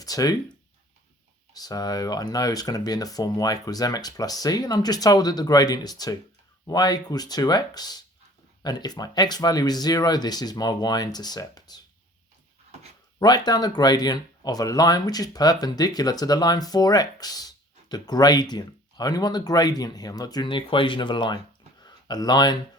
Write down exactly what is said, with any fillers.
two. So I know it's going to be in the form y equals mx plus c, and I'm just told that the gradient is two. Y equals two x, and if my x value is zero, this is my y-intercept. Write down the gradient of a line which is perpendicular to the line four x. The gradient. I only want the gradient here. I'm not doing the equation of a line. A line